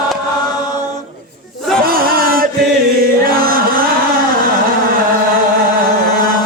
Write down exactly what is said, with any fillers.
साथिया